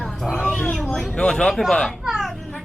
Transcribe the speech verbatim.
영아 저 앞에 봐.